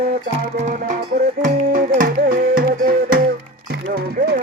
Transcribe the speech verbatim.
कामना प्रति देव देव योगे